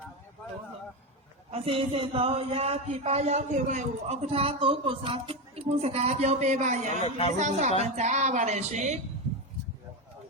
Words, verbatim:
อาศีเซโตยาพิปายาเทวะอุอคุทาโตโกสาพุสกาเปียวเปบายาลิซาสาปัญจาบาเรชิ